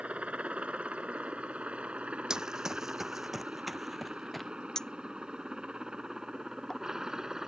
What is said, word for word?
(no speech)